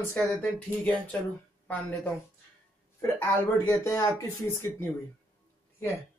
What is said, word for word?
कह देते हैं ठीक है चलो मान लेता हूँ। फिर एल्बर्ट कहते हैं आपकी फीस कितनी हुई, ठीक है,